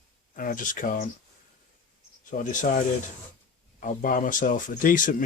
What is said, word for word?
and I just can't. So I decided I'll buy myself a decent